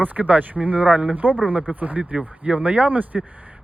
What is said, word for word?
Розкидач мінеральних добрив на п'ятсот літрів є в наявності.